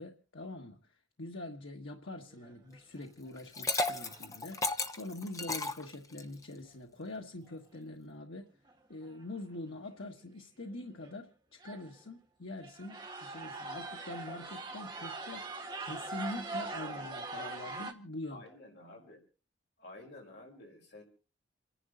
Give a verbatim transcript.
Tamam mı? Güzelce yaparsın hani bir sürekli uğraşmak istemediğinde. Sonra buzdolabı poşetlerinin içerisine koyarsın köftelerini abi. E, buzluğuna atarsın. İstediğin kadar çıkarırsın. Yersin. Artık ben marketten köfte kesinlikle almamaya karar verdim. Bu yöntem. Aynen abi. Aynen abi. Sen